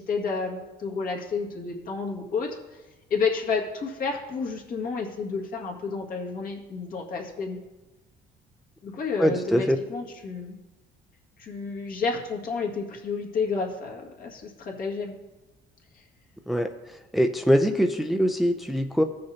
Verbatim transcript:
t'aide à te relaxer ou te détendre ou autre, et ben tu vas tout faire pour justement essayer de le faire un peu dans ta journée ou dans ta semaine. Donc ouais, Ouais, euh, tout à fait. automatiquement, tu, tu gères ton temps et tes priorités grâce à, à ce stratagème. Ouais. Et tu m'as dit que tu lis aussi, tu lis quoi?